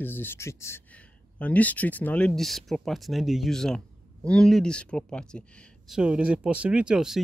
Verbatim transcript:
is the street, and this street now only this property now they use them only this property. So there's a possibility of saying